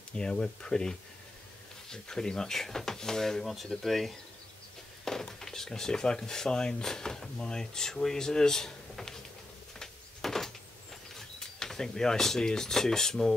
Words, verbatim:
yeah, we're pretty we're pretty much where we wanted to be. Just going to see if I can find my tweezers. I think the I C is too small.